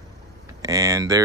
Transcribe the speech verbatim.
And there